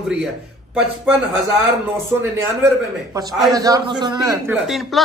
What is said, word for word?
free है पचपन हजार नौ सौ निन्यानवे रुपए में, पचपन हजार नौ सौ फिफ्टीन प्लस